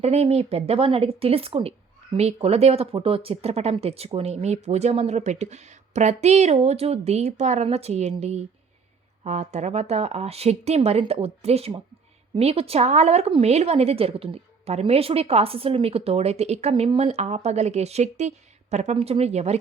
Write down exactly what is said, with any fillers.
వెంటనే మీ పెద్దవారిని అడిగి తెలుసుకోండి. మీ కులదేవత ఫోటో చిత్రపటం తెచ్చుకొని మీ పూజా మందిరంలో పెట్టు ప్రతిరోజు దీపారాధన చేయండి. ఆ తర్వాత ఆ శక్తి మరింత ఉద్రేకమవుతుంది. మీకు చాలా వరకు మేలు అనేది జరుగుతుంది. పరమేశ్వరుడి ఆశీస్సులు మీకు తోడైతే ఇక మిమ్మల్ని ఆపగలిగే శక్తి ప్రపంచంలో ఎవరికి